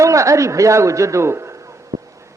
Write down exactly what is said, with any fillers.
ကအဲ့ဒီဘုရားကိုကျွတ်တို့